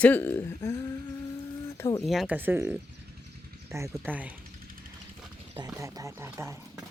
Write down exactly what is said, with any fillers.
ซื้อโทษอีหยังก็ซื้อตายกูตายตายตายตายตายตาย